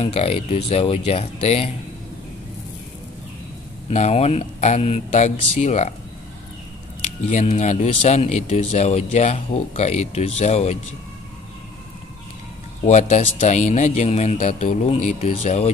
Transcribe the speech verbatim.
kaitu zawajah teh naon antagsila yen ngadusan itu zawajahu kaitu zawaj, watastain jeung minta tulung itu zawaj